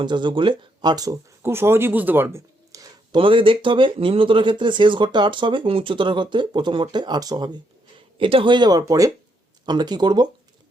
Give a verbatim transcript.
পঞ্চাশ যোগ করলে আটশো, খুব সহজেই বুঝতে পারবে। তোমাদেরকে দেখতে হবে নিম্নতরের ক্ষেত্রে শেষ ঘরটা আটশো হবে এবং উচ্চতরের ক্ষেত্রে প্রথম ঘরটায় আটশো হবে। এটা হয়ে যাওয়ার পরে আমরা কি করব,